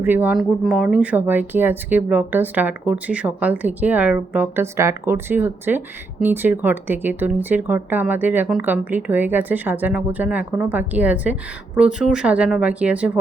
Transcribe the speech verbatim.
Everyone good morning সবাইকে। আজকে ব্লগটা স্টার্ট করছি সকাল থেকে, আর ব্লগটা স্টার্ট করছি হচ্ছে নিচের ঘর থেকে। তো নিচের ঘরটা আমাদের এখন কমপ্লিট হয়ে গেছে, সাজানো গোছানো এখনও বাকি আছে, প্রচুর সাজানো বাকি আছে।